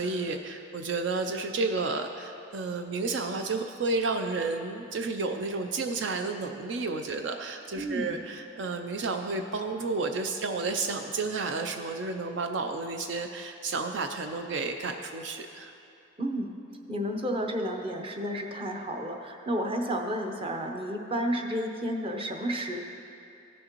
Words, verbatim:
所以我觉得就是这个，呃，冥想的话就会让人就是有那种静下来的能力，我觉得。就是，嗯。呃，冥想会帮助我，就让我在想静下来的时候，就是能把脑子那些想法全都给赶出去。嗯，你能做到这两点实在是太好了。那我还想问一下儿啊，你一般是这一天的什么时